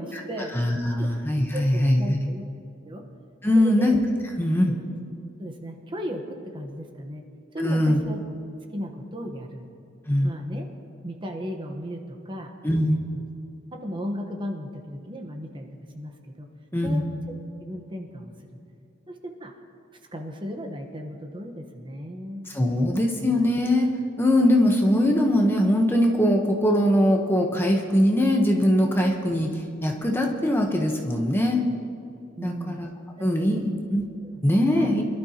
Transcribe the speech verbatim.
あして、あ、はいはい結構はいはい。思うと思うんですよ。うーん、なんそれでかうんうん。そうですね、距離を置くって感じですかね。それでうーん。私は好きなことをやる。うん。まあね、見たい映画を見るとか、うん。あと、ま、音楽番組時々ね、ま、見たりとかしますけど、そうやってうん。ちょっと気分転換をする。そして、ま、ふつかめすれば大体元通りですね。そうですよね。うん、でもそういうのもね、ほんとにこう心のこう回復にね、自分の回復に役立ってるわけですもんね。うーん、だから、うん、いいうん、ね、い